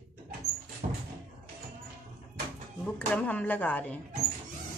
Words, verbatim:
Buckram हम लगा रहे हैं।